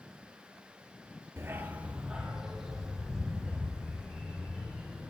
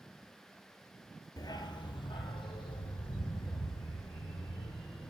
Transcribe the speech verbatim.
(no speech)